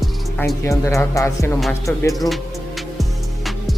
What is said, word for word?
અહીંથી અંદર આવતા આ છે એનો માસ્ટર બેડરૂમ.